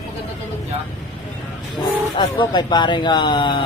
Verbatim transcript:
At po kay pareng uh,